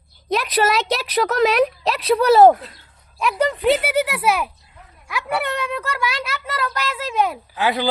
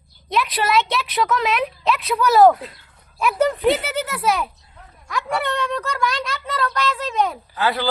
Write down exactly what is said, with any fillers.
একশো লাইক, একশো কমেন্ট, একশো ফলো একদম ফ্রিতে দিতেছে। আপনারা এভাবে করবেন, আপনারাও পেয়ে যাবেন। আসলে